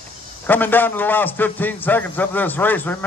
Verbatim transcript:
Coming down to the last fifteen seconds of this race. Remember